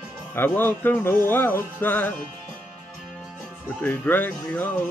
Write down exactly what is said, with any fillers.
I walked on the wild side, but they dragged me all